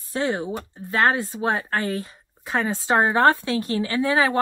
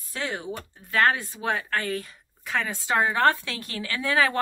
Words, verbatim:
So that is what I kind of started off thinking. And then I watched